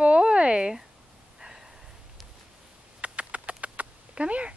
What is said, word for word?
Boy. Come here.